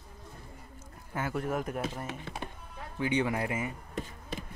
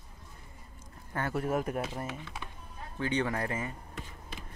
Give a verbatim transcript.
यहाँ कुछ गलत कर रहे हैं, वीडियो बना रहे हैं।